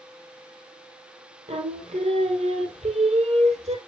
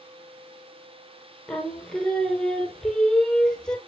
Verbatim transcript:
I'm gonna be